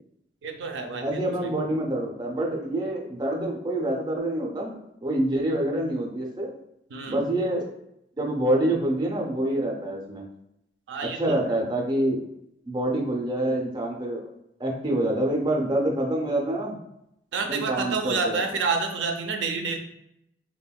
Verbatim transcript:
ये तो है भाई, ऐसे ही बिल्कुल अपना सही बात। बॉडी में दर्द होता है, बट ये दर्द कोई वैसा दर्द नहीं होता, कोई इंजरी वगैरह नहीं होती इससे। बस हम्म। ये जब बॉडी जो खुलती है ना, वो ही रहता है इसमें। हाँ ये अच्छा तो रहता है, ताकि बॉडी खुल जाए, इंसान फिर एक्टिव हो जाता है। अब एक बार दर्द खत्म हो जाता है ना, दर्द एक फिर बार काम खत्म हो करते जाता है, रहता फिर है। आदत हो जाती है ना डेली डेली।